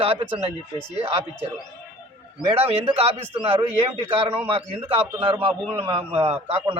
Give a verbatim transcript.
Test ఆపించండి అని చెప్పేసి ఆపించారు. Madam ఎందుకు ఆపిస్తున్నారు, ఏమిటి కారణం, మాకు ఎందుకు ఆపుతున్నారు మా భూములు కాకుండా